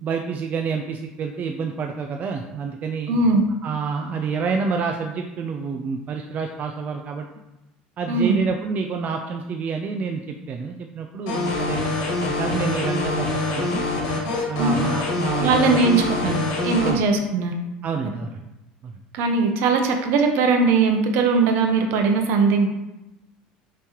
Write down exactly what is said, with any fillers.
BiPC గాని, ఎంపీసీకి వెళ్తే ఇబ్బంది పడతావు కదా! అందుకని హ్మ్. ఆహ్, అది ఎలా అయినా మరి ఆ సబ్జెక్ట్ నువ్వు పరీక్ష రాసి పాస్ అవ్వాలి కాబట్టి, అది హ్మ్. చేయలేనప్పుడు నీకున్న ఆప్షన్స్ ఇవి అని నేను చెప్పాను. చెప్పినప్పుడు సరే నేను ఈ రంగంలో ముందుకెళ్ళి అలా నా నా వాళ్ళని నేర్చుకున్నారు. ఎంపిక అవును. చేసుకున్నారు. అవునండి. అవునండి. అవునండి. కానీ చాలా చక్కగా చెప్పారండి. ఎంపికలు ఉండగా మీరు పడిన సంధి